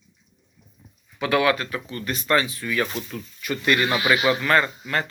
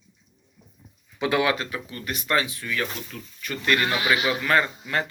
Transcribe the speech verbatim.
подолати таку дистанцію, як отут чотири, наприклад, метри.